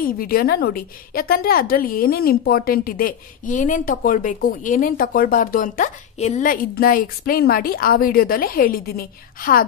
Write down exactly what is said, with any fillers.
ಈ ವಿಡಿಯೋನ ನೋಡಿ, ಯಾಕಂದ್ರೆ ಅದ್ರಲ್ಲಿ ಏನೇನ್ ಇಂಪಾರ್ಟೆಂಟ್ ಇದೆ, ಏನೇನ್ ತಕೊಳ್ಬೇಕು, ಏನೇನ್ ತಕೊಳ್ಬಾರ್ದು ಅಂತ ಎಲ್ಲ ಇದನ್ನ ಎಕ್ಸ್ಪ್ಲೈನ್ ಮಾಡಿ ಆ ವಿಡಿಯೋದಲ್ಲೇ ಹೇಳಿದ್ದೀನಿ. ಹಾಗೆ